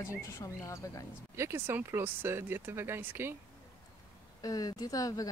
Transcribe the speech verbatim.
Bardziej przeszłam na weganizm. Jakie są plusy diety wegańskiej? Dieta wegańska